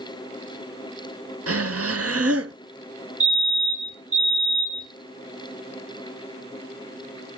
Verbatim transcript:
(no speech)